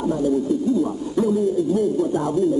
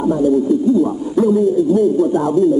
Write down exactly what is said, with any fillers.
ما له سوى لم يعجبوك وتعظيم